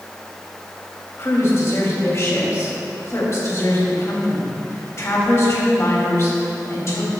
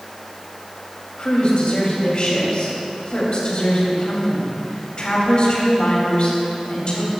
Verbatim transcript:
Crews deserted their ships, clerks deserted the company, travelers turned miners, and took